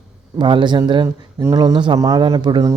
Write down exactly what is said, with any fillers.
ബാലചന്ദ്രൻ, നിങ്ങളൊന്ന് സമാധാനപ്പെടും.